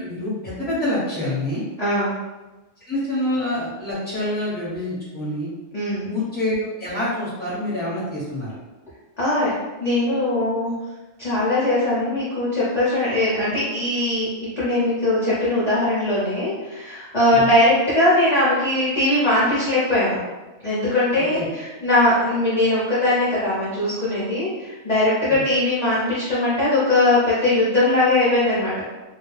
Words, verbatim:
మీరు పెద్ద పెద్ద లక్ష్యాల్ని ఆ! చిన్న చిన్న లక్ష్యాలుగా విభజించుకొని హ్మ్. పూర్తి చేయడం ఎలా చూస్తారు? మీరేమన్నా చేసున్నారా? ఆ! నేను చాలా చేశాను. మీకు చెప్పొచ్చ ఎ అంటే ఈ ఇప్పుడు నేను మీకు చెప్పిన ఉదాహరణలోనే ఆహ్, హ్మ్. డైరెక్ట్‌గా నేనామెకి టీవీ మానిపించలేకపోయాను. ఎందుకంటే ఓకే. నా నేనొక్కదాన్నే కదా ఆమెను చూసుకునేది. డైరెక్ట్‌గా హ్మ్. టీవీ మానిపించడం అంటే అదొక పెద్ద యుద్ధంలాగే అయిపోయిందనమాట.